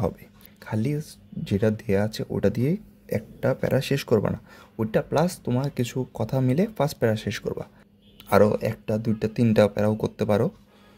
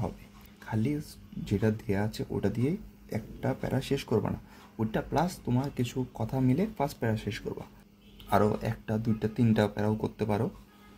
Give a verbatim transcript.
হবে, খালি যেটা দেওয়া আছে ওটা দিয়ে একটা প্যারা শেষ করবা না, ওইটা প্লাস তোমার কিছু কথা মিলে ফার্স্ট প্যারা শেষ করবা। আরও একটা দুইটা তিনটা প্যারাও করতে পারো,